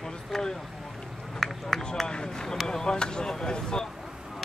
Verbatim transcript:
Może stroje na pomocy.